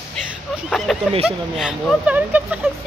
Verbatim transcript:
Quero também mexer na minha mão.